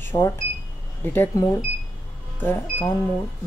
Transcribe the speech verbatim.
short, detect mode, count mode,